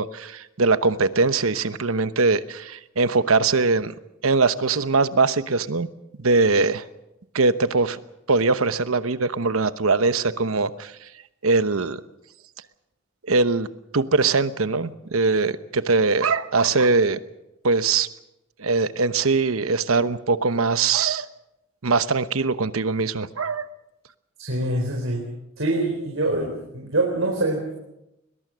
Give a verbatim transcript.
de la competencia y simplemente enfocarse en, en las cosas más básicas, ¿no? De que te po- podía ofrecer la vida, como la naturaleza, como el, el tu presente, ¿no? Eh, que te hace, pues, eh, en sí estar un poco más, más tranquilo contigo mismo. Sí, sí, sí. Sí, y yo, yo no sé.